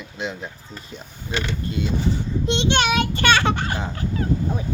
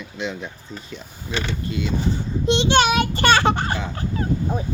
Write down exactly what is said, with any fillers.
เริ่มจากสีเขียวเริ่มจากกรีนสีเขียวจ้า